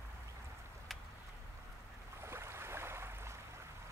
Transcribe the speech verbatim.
(no speech)